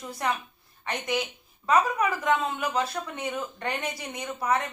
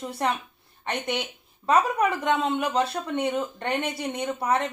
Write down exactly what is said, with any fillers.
చూసాం. అయితే బాపులపాడు గ్రామంలో వర్షపు నీరు, డ్రైనేజీ నీరు పారే